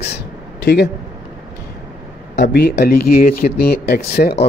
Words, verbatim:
X. ठीक है, अभी अली की एज कितनी है? एक्स है और